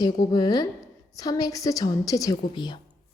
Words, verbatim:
제곱은 삼 엑스 전체 제곱이에요.